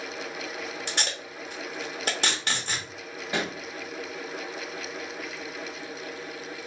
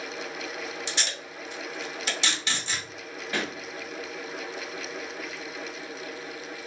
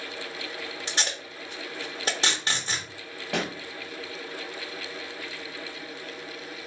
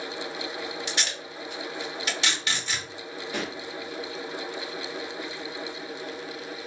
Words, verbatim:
(no speech)